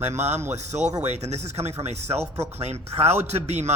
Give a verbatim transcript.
My mom was so overweight, and this is coming from a self-proclaimed proud to be mom.